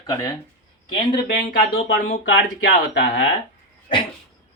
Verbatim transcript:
करें। केंद्र बैंक का दो प्रमुख कार्य क्या होता है?